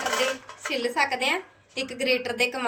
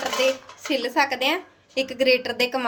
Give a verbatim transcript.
ਤੇ ਛਿੱਲ ਸਕਦੇ ਆ ਇੱਕ ਗ੍ਰੇਟਰ ਦੇ